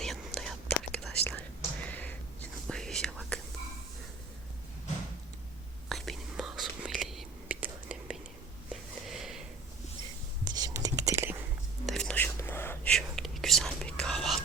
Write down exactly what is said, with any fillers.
Yanında yattı arkadaşlar. Şimdi uyuyuşa bakın. Ay benim masum meleğim. Bir tanem benim. Şimdi gidelim Defnoş Hanım'a şöyle güzel bir kahvaltı